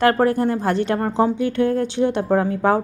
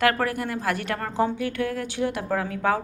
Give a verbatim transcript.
তারপর এখানে ভাজিটা আমার কমপ্লিট হয়ে গেছিলো। তারপর আমি পাউডার